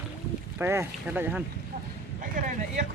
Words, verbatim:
Pe, cái này hơn.